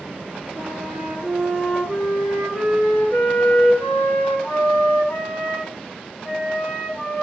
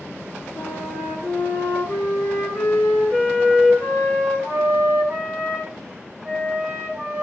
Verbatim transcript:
(no speech)